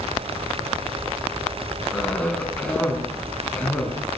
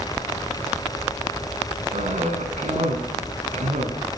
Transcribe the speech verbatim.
(no speech)